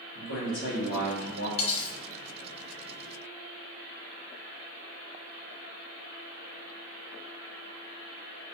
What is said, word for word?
Put him to tell you why and why.